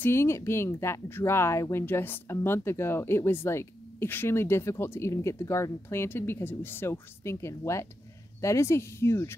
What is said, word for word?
seeing it being that dry when just a month ago it was like extremely difficult to even get the garden planted because it was so stinking wet, that is a huge